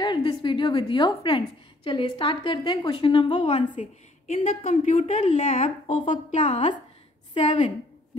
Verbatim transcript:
This video with your friends. चलिए start करते हैं क्वेश्चन नंबर वन से। In the computer lab of a class seven